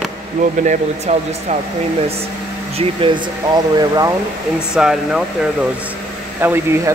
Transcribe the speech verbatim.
You will have been able to tell just how clean this Jeep is all the way around, inside and out. There are those L E D headlights.